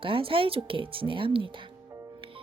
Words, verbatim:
사이좋게 지내야 합니다.